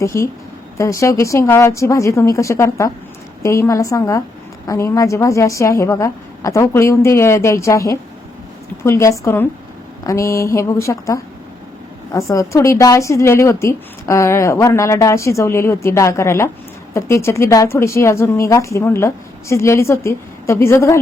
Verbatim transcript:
ही. तर शेवगे शेंगाची भाजी तुम्ही कशी करता तेही मला सांगा. आणि माझी भाजी अशी आहे बघा. आता उकळी येऊन द्यायची आहे फुल गॅस करून. आणि हे बघू शकता असं थोडी डाळ शिजलेली होती, वरणाला डाळ शिजवलेली होती डाळ करायला, तर त्याच्यातली डाळ थोडीशी अजून मी घातली, म्हणलं शिजलेलीच होती तर भिजत घाल